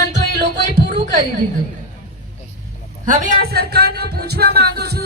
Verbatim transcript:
તો એ લોકોએ પૂરું કરી દીધું. હવે આ સરકારને પૂછવા માંગુ છું